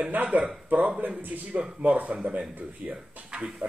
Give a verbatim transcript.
Another problem which is even more fundamental here,